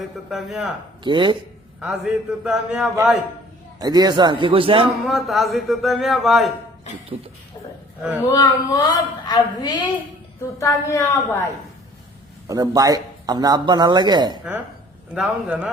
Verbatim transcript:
কি হাজি তুতা মিয়া ভাই এদিয়েছেন কি কইছেন মোহাম্মদ হাজি তুতা মিয়া ভাই মোহাম্মদ হাজি তুতা মিয়া ভাই মানে ভাই আপনার আব্বা না লাগে হ্যাঁ দাম জানা